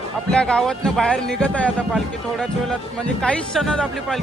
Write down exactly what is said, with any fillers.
आपल्या गावातनं बाहेर निघत आहे आता पालखी. थोड्याच वेळात म्हणजे काहीच क्षणात आपली पालखी